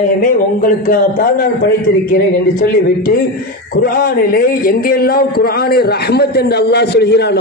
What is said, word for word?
உங்களுக்காகத்தான் நான் படைத்திருக்கிறேன் என்று சொல்லிவிட்டு குர்ஆனிலே எங்கெல்லாம் குர்ஆனை ரஹ்மத் என்று அல்லாஹ் சொல்கிறான்